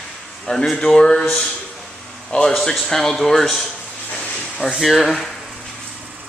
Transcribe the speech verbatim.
Our new doors, all our six panel doors are here.